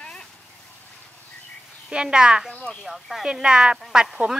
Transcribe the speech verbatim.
เซียนดาเซียนดาปัดผม